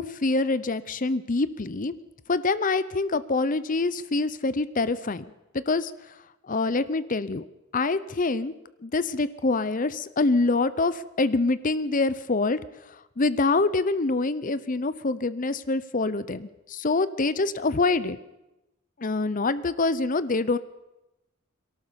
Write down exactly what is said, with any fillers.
fear rejection deeply, for them, I think apologies feels very terrifying because uh, let me tell you, I think this requires a lot of admitting their fault without even knowing if you know forgiveness will follow them. So they just avoid it, uh, not because you know they don't